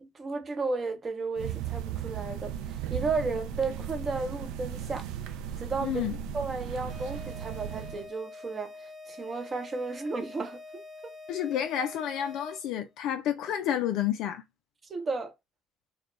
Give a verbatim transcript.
不过这个我也感觉我也是猜不出来的。一个人被困在路灯下，直到别人送来一样东西才把他解救出来。请问发生了什么？就是别人给他送了一样东西，他被困在路灯下。是的。